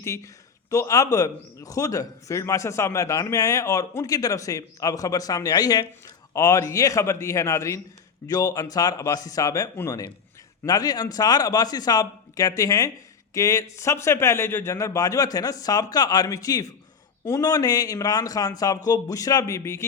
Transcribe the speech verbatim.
थी। तो अब खुद फील्ड मार्शल साहब मैदान में आए हैं और उनकी तरफ से अब खबर सामने आई है और ये खबर दी है नाजरीन जो अंसार अब्बासी साहब हैं उन्होंने। नाजरीन अंसार अब्बासी साहब कहते हैं कि सबसे पहले जो जनरल बाजवा थे ना, साबका आर्मी चीफ, उन्होंने इमरान खान साहब को बुशरा बीबी की